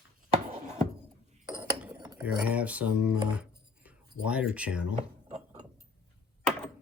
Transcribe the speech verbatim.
Here I have some uh, wider channel.